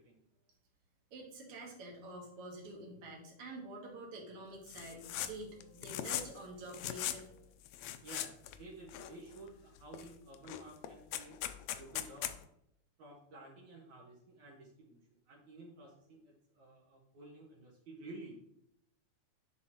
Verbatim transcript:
It's a cascade of positive impacts. And what about the economic side? Did they touch on job creation? Yeah, they did. They showed how the urban farm can create local jobs from planting and harvesting and distribution and even processing. It's a, a whole new industry, really.